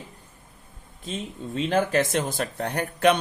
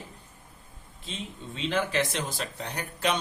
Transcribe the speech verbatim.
कि विनर कैसे हो सकता है, कम